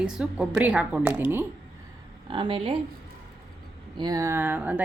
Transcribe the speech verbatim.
Piece ಕೊಬ್ಬರಿ ಹಾಕ್ಕೊಂಡಿದ್ದೀನಿ. ಆಮೇಲೆ ಒಂದು